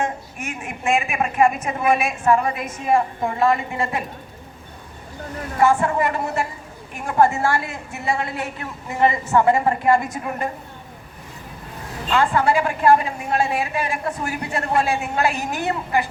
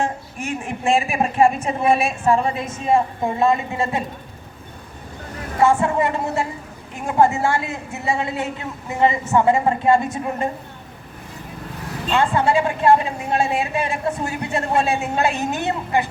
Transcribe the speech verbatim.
ഈ നേരത്തെ പ്രഖ്യാപിച്ചതുപോലെ സർവ്വദേശീയ തൊഴിലാളി ദിനത്തിൽ കാസർഗോഡ് മുതൽ ഇങ്ങ് പതിനാല് ജില്ലകളിലേക്കും നിങ്ങൾ സമരം പ്രഖ്യാപിച്ചിട്ടുണ്ട്. ആ സമര പ്രഖ്യാപനം നിങ്ങളെ നേരത്തെ അവരൊക്കെ സൂചിപ്പിച്ചതുപോലെ നിങ്ങളെ ഇനിയും